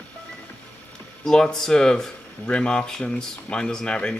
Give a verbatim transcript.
Lots of rim options. Mine doesn't have any